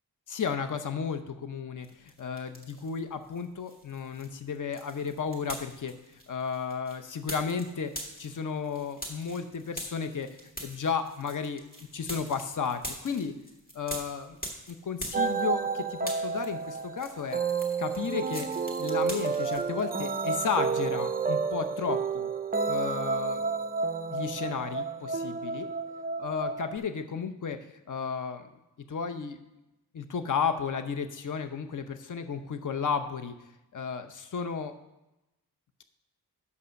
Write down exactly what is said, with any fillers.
Sì, è una cosa molto comune, uhm, di cui appunto no non si deve avere paura perché, uhm, sicuramente ci sono molte persone che già magari ci sono passati. Quindi, uhm, un consiglio che ti posso dare in questo caso è capire che la mente certe volte esagera un po' troppo, uhm, gli scenari possibili, uhm, capire che comunque, uhm, i tuoi il tuo capo, la direzione, comunque le persone con cui collabori, uhm, sono